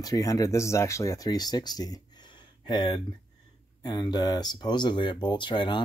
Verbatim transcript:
three hundred. This is actually a three sixty head, and uh, supposedly it bolts right on.